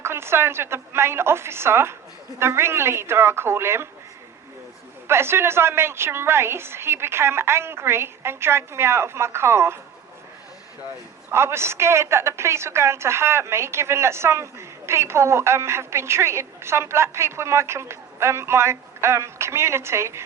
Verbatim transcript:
Concerns with the main officer, the ringleader I call him, but as soon as I mentioned race, he became angry and dragged me out of my car. I was scared that the police were going to hurt me, given that some people um, have been treated, some black people in my, com um, my um, community